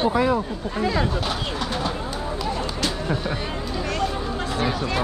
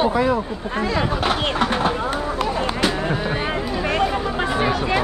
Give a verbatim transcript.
Po kayo, po kayo.